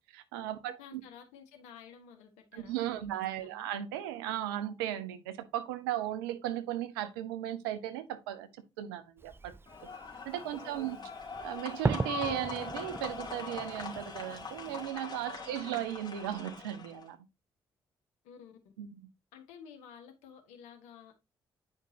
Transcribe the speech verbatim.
ఆహ్, బట్ దాని తర్వాత నుంచి దాయడం మొదలుపెట్టారా హ్మ్. మీరు మీ దాయగా స్కూలులో? అంటే ఆ! అంతే అండి. ఇంక చెప్పకుండా ఓన్లీ కొన్ని కొన్ని హ్యాపీ మూమెంట్స్ అయితేనే చెప్పగా చెప్తున్నానండి అప్పటి నుండి. అంటే కొంచెం ఆహ్, మెచ్యూరిటీ అనేది పెరుగుతది అని అంటారు కదండీ! మేబీ నాకు ఆ స్టేజ్‌లో అయ్యింది కావచ్చండి అలా. హ్మ్. హ్మ్. హ్మ్. అంటే మీ వాళ్ళతో ఇలాగా